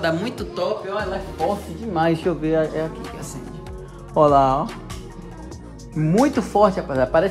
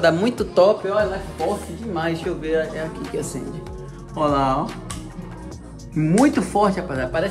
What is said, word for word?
Tá muito top, olha, ela é forte demais. Deixa eu ver, é aqui que acende. Olha lá, ó. Muito forte, rapaziada. Parece